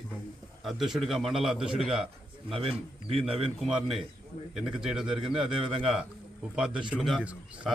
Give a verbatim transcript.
అధ్యక్షుడిగా మండల అధ్యక్షుడిగా నవీన్ బి నవీన్ కుమార్ని ఎన్నిక చేయడం జరిగింది. అదేవిధంగా ఉపాధ్యక్షులుగా